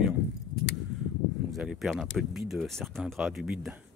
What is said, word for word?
Vous allez perdre un peu de bide, certains draps du bide.